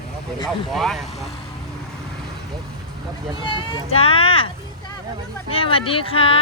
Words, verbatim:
เป็นเล่าขอจ้าแม่สวัสดีค่ะ